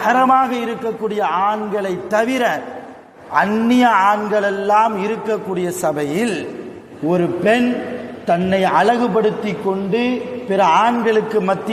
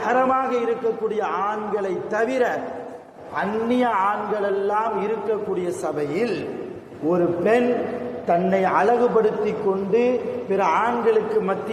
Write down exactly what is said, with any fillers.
மஹரமாக இருக்கக்கூடிய ஆண்களை தவிர அந்நிய ஆண்கள் எல்லாம் இருக்கக்கூடிய சபையில் ஒரு பெண் தன்னை அழகுபடுத்தி கொண்டு பிற ஆண்களுக்கு மத்திய